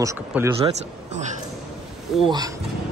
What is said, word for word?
Немножко полежать. О!